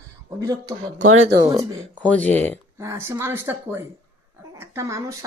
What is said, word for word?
ও বিরক্ত করে তো খোঁজে। হ্যাঁ, সে মানুষটা কই একটা মানুষ